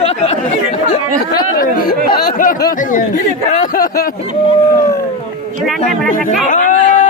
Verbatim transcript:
Ini